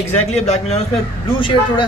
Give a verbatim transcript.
exactly black मिलाना, उसमें blue shade थोड़ा